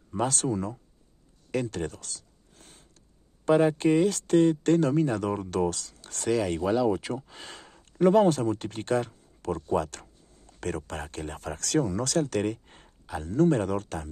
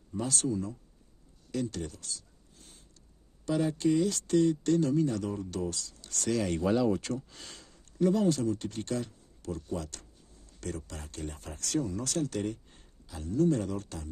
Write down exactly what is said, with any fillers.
más uno entre dos. Para que este denominador dos sea igual a ocho, lo vamos a multiplicar por cuatro. Pero para que la fracción no se altere, al numerador también